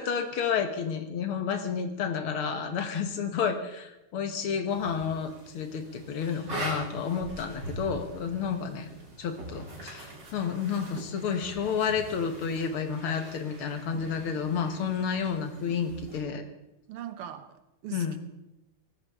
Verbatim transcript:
東京駅に日本橋に行ったんだから、なんかすごい美味しいご飯を連れてってくれるのかなとは思ったんだけど、なんかねちょっとなんかすごい昭和レトロといえば今流行ってるみたいな感じだけど、まあそんなような雰囲気で、なんか薄、うん